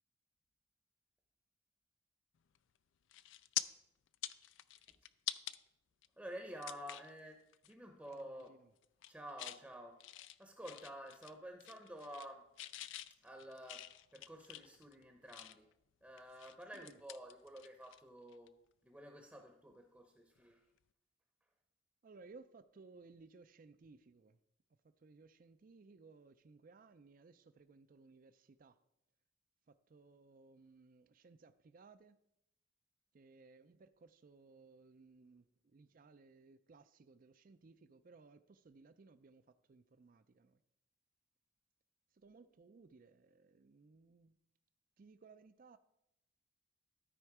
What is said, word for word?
Allora Elia, eh, dimmi un po'. Dimmi. Ciao, ciao. Ascolta, stavo pensando a- al percorso di studi di entrambi. Eh, parlami un Mm. po' di quello che hai fatto, di quello che è stato il tuo percorso di studi. Allora, io ho fatto il liceo scientifico, ho fatto il liceo scientifico cinque anni e adesso frequento l'università. Ho fatto mm, scienze applicate, che è un percorso mm, liceale classico dello scientifico, però al posto di latino abbiamo fatto informatica noi. È stato molto utile. mm, Ti dico la verità,